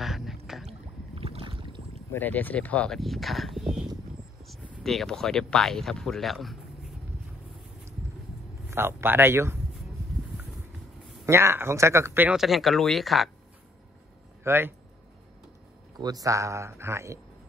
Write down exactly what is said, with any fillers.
นะคะเมื่อใดเดี๋ยวจะได้พ่อกันอีกค่ะเด็กกับบุคคลได้ไปถ้าพูดแล้วเต่าปลาได้อยู่หญ้าของฉันก็เป็นของฉันเห็นกระลุยค่ะเฮ้ยกูสาหาย